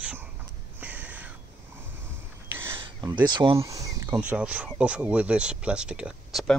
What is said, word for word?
And this one comes off, off with this plastic expander.